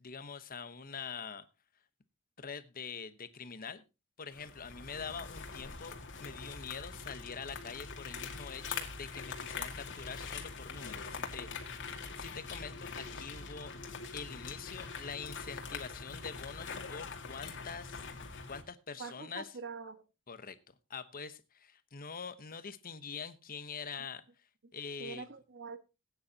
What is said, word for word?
digamos, a una red de, de criminal. Por ejemplo, a mí me daba un tiempo, me dio miedo salir a la calle por el mismo hecho de que me quisieran capturar solo por números. Si te, si te comento, aquí hubo el inicio, la incentivación de bonos por cuántas, cuántas ¿Cuánto personas, capturaba? correcto. Ah, pues no, no distinguían quién era, ¿Quién era eh, criminal?